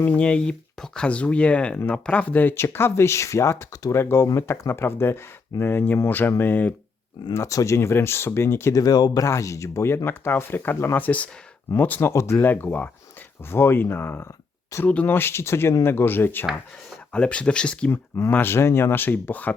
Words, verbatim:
Niemniej pokazuje naprawdę ciekawy świat, którego my tak naprawdę nie możemy na co dzień wręcz sobie niekiedy wyobrazić, bo jednak ta Afryka dla nas jest mocno odległa. Wojna, trudności codziennego życia, ale przede wszystkim marzenia naszej bohaterki.